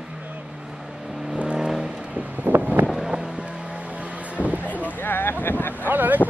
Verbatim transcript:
Ja,